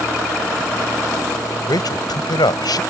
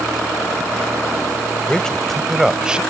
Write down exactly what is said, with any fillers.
Rachel, keep it up. Shit.